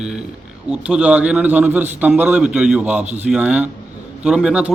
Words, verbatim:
ਉੱਥੋਂ ਜਾ ਕੇ ਇਹਨਾਂ ਨੇ ਸਾਨੂੰ ਫਿਰ ਸਤੰਬਰ ਦੇ ਵਿੱਚੋਂ ਜੀ ਵਾਪਸ ਅਸੀਂ ਆਏ ਹਾਂ। ਚਲੋ ਮੇਰੇ ਨਾਲ